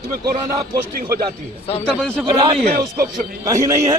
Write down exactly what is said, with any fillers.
में corona posting हो जाती है। उत्तर प्रदेश से कोरोना नहीं है, उसको कहीं नहीं है।